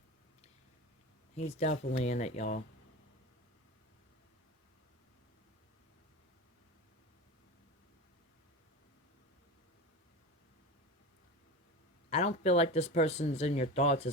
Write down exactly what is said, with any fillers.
He's definitely in it, y'all. I don't feel like this person's in your thoughts as